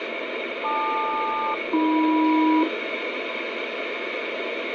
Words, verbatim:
(no speech)